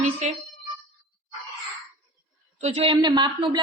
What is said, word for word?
છે તો જો એમને માપનું